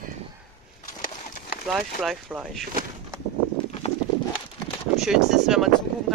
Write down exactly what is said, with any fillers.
Fleisch, Fleisch, Fleisch. Am schönsten ist, wenn man zugucken kann.